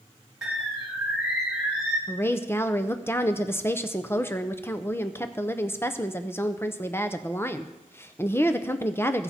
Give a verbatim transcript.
A raised gallery looked down into the spacious enclosure in which Count William kept the living specimens of his own princely badge of the lion. And here the company gathered to